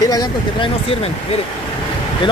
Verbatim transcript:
Y las llantas que traen no sirven, mire.